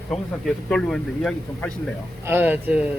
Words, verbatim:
동영상 계속 돌리고 있는데 이야기 좀 하실래요? 아, 저